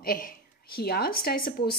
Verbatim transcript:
Eh, he asked, I suppose.